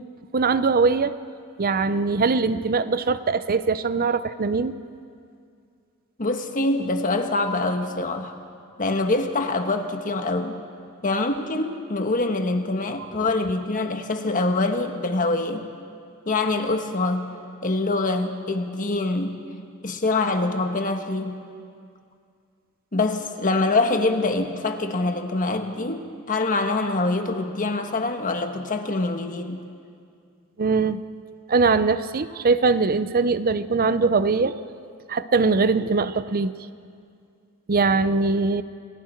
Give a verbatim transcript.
يكون عنده هوية؟ يعني هل الانتماء ده شرط أساسي عشان نعرف إحنا مين؟ بُصّي، ده سؤال صعب أوي بصراحة، لإنه بيفتح أبواب كتيرة أوي، يعني ممكن نقول إن الانتماء هو اللي بيدينا الإحساس الأولي بالهوية، يعني الأسرة، اللغة، الدين، الشارع اللي اتربينا فيه، بس لمّا الواحد يبدأ يتفكك عن الانتماءات دي، هل معناها إن هويته بتضيع مثلًا والّا بتتشكل من جديد؟ مم. أنا عن نفسي شايفة إن الإنسان يقدر يكون عنده هوية حتى من غير انتماء تقليدي. يعني